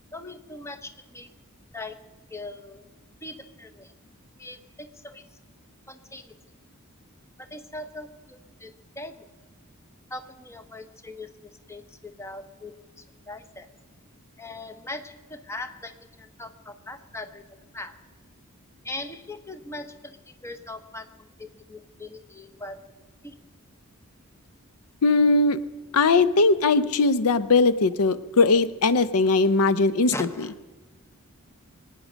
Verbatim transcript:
Knowing too much could make life feel predetermined, with takes away spontaneity. But a subtle food could guide me, helping me avoid serious mistakes without ruining surprises. And magic could act like a gentle compass rather than a map. And if you could magically give yourself one completely new ability, what would it be? Hmm, I think I choose the ability to create anything I imagine instantly.